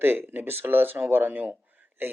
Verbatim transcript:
നബി സല്ലല്ലാഹു അലൈഹി വസല്ലം പറഞ്ഞു,